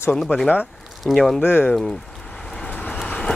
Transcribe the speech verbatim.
so வந்து பார்த்திங்கன்னா இங்கே வந்து